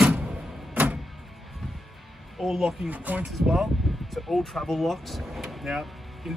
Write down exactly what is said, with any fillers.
All locking points as well, so all travel locks. Now,